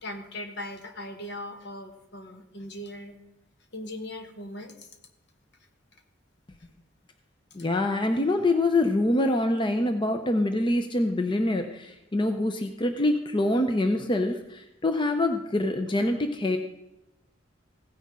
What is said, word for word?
tempted by the idea of uh, engineered, engineered humans. Yeah, and you know, there was a rumor online about a Middle Eastern billionaire, you know, who secretly cloned himself to have a gr- genetic